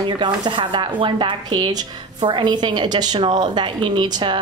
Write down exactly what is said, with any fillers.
You're going to have that one back page for anything additional that you need to